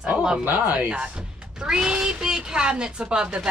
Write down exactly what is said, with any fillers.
I oh, love nice. Like that. Three big cabinets above the bed.